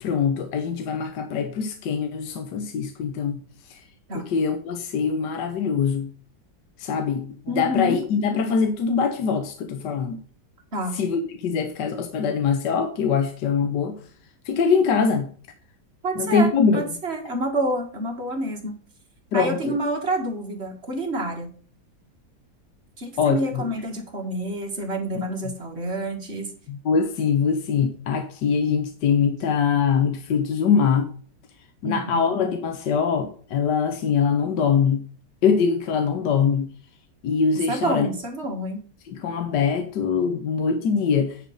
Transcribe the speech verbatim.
Pronto, a gente vai marcar para ir para os Canyons de São Francisco, então, Tá. porque é um passeio maravilhoso, sabe? Dá para ir Uhum. e dá para fazer tudo bate e volta, isso que eu tô falando. Tá. Se você quiser ficar hospedado em Maceió, que eu acho que é uma boa, fica aqui em casa, Pode não tem ser, pode problema. ser. É uma boa, é uma boa mesmo. Aí eu tenho Pronto, uma outra dúvida, culinária. O que que você me ótimo. recomenda de comer? Você vai me levar nos restaurantes? Vou sim, vou sim. Aqui a gente tem muita, muito frutos do mar. Na a orla de Maceió, ela assim, ela não dorme. Eu digo que ela não dorme. E os Isso é bom, restaurantes isso é bom, hein? ficam abertos noite e dia.